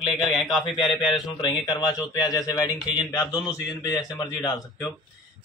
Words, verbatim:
लेकर गए, काफ़ी प्यारे प्यारे सूट रहेंगे। करवा चौथ पे या जैसे वेडिंग सीजन पे, आप दोनों सीजन पे जैसे मर्जी डाल सकते हो।